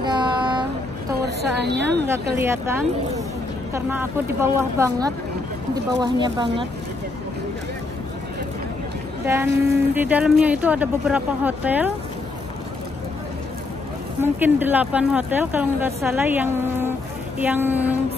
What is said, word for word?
Ada kewersaannya nggak kelihatan karena aku di bawah banget, di bawahnya banget. Dan di dalamnya itu ada beberapa hotel, mungkin delapan hotel kalau nggak salah, yang yang